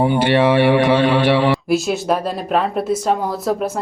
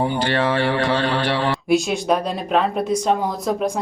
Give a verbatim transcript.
વિશેષ દાદાને પ્રાણ પ્રતિષ્ઠા મહોત્સવ પ્રસંગ